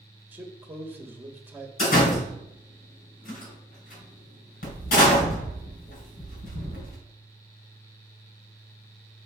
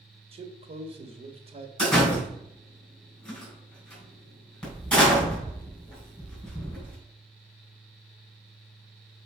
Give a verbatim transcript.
Chip closed his lips tight.